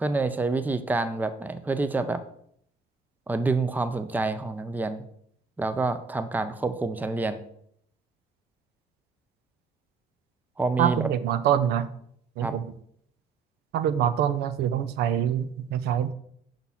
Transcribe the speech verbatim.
พื่อนเนยใช้วิธีการแบบไหนเพื่อที่จะแบบเออดึงความสนใจของนักเรียนแล้วก็ทำการควบคุมชั้นเรียน พอมีถ้าเป็นแบบเด็กมต้นนะในครับกลุ่มถ้าเป็นมต้นก็คือต้องใช้คล้าย